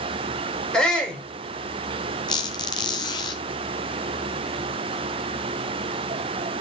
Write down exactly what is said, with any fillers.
Hey!